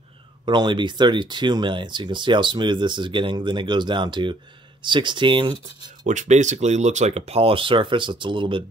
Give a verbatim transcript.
would only be thirty-two million. So you can see how smooth this is getting. Then it goes down to sixteen, which basically looks like a polished surface. It's a little bit